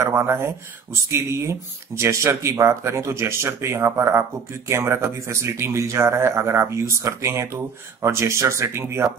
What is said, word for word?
करवाना है। उसके लिए जेस्चर की बात करें तो जेस्चर पे यहाँ पर आपको क्विक कैमरा का भी फैसिलिटी मिल जा रहा है अगर आप यूज करते हैं तो, और जेस्चर सेटिंग भी आपको